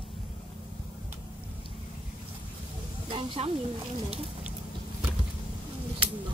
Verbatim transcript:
Đang sống gì mà em để đó.